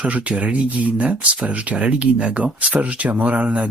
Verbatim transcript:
sferze życia religijne, w sferze życia religijnego, w sferze życia moralnego,